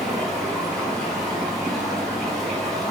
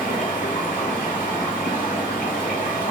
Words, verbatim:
(no speech)